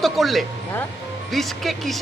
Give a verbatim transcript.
তো করলে বিষকে কিসে